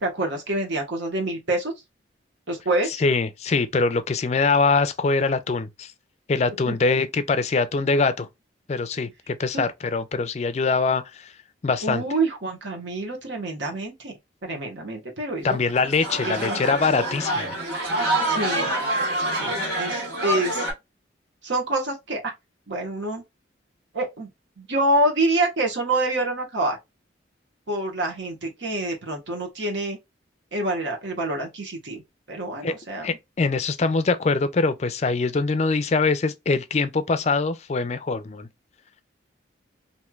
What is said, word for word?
¿Te acuerdas que vendían cosas de mil pesos los jueves? Sí, sí, pero lo que sí me daba asco era el atún. El atún de que parecía atún de gato. Pero sí, qué pesar, pero, pero sí ayudaba bastante. Uy, Juan Camilo, tremendamente, tremendamente, pero eso, También la leche, la leche era baratísima. sí, sí, es, es, son cosas que, ah, bueno, no, eh, yo diría que eso no debieron acabar por la gente que de pronto no tiene el valor, el valor adquisitivo, pero bueno, o E- sea, e- En eso estamos de acuerdo, pero pues ahí es donde uno dice a veces el tiempo pasado fue mejor, mon.